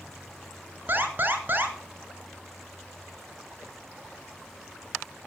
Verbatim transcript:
(no speech)